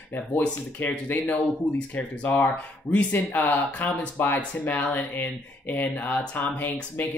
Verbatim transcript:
that voices the characters. They know who these characters are. Recent uh, comments by Tim Allen and, and uh, Tom Hanks making